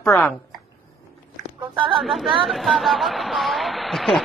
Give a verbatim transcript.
Prank. Kung talaga sir, kala ko totoo.